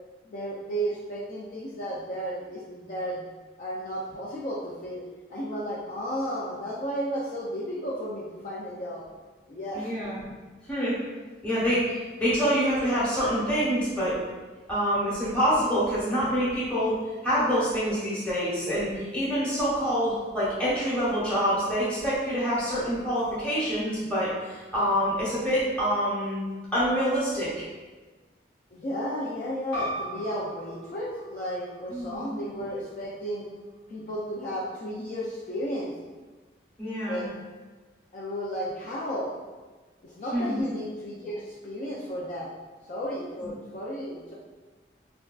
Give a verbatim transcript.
They're they expecting things that that is that are not possible to fit. And he was like, oh, that's why it was so difficult for me to find a job. Yes. Yeah. Hmm. Yeah, they they tell you you have to have certain things, but um, it's impossible because not many people have those things these days. And even so-called like entry-level jobs, they expect you to have certain qualifications, but um, it's a bit um, unrealistic. Yeah, yeah, yeah. To be a waitress, like for some, they were expecting people to have three years experience. Yeah. But and we were like, how? It's not that you need three years experience for that. Sorry, for sorry.